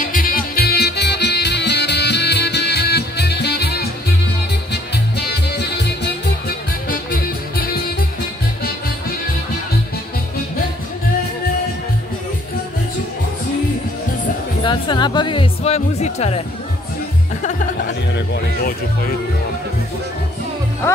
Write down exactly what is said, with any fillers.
Daca nabavio i svoje muzičare. Ja, nije nego oni dođu pa idu.